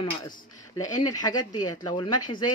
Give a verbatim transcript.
ناقص، لان الحاجات ديت لو الملح زايد